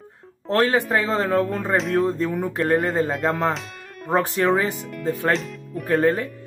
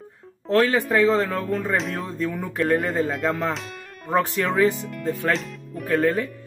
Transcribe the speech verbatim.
Hoy les traigo de nuevo un review de un ukelele de la gama Rock Series de Fly Ukelele.